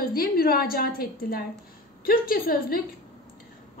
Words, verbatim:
diye müracaat ettiler. Türkçe sözlük